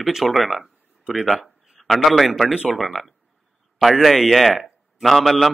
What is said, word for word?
திருப்பி சொல்றேன் நான், புரியுதா? அண்டர்லைன் பண்ணி சொல்றேன் நான். பழைய, நாமெல்லாம்